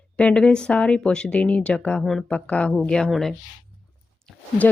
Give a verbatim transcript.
ਪਿੰਡ ਵਿੱਚ ਸਾਰੇ ਪੁੱਛਦੇ ਨੇ ਜੱਗਾ ਹੁਣ ਪੱਕਾ ਹੋ ਗਿਆ ਹੋਣਾ।